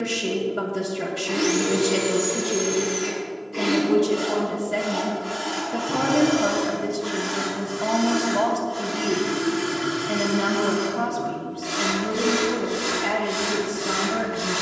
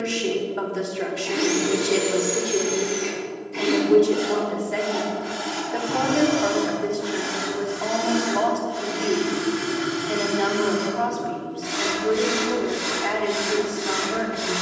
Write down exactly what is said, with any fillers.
shape of the structure in which it was situated, and of which it formed a segment, the farther part of its chambers was almost lost to view, and a number of cross beams and gilded pillars added to its sombre and